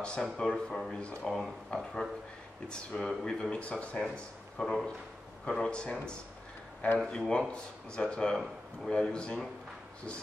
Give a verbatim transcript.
sample for his own artwork. It's uh, with a mix of scents, colored, colored scents, and he wants that uh, we are using